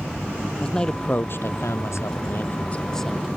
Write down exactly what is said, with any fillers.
As night approached, I found myself at the entrance of the cemetery.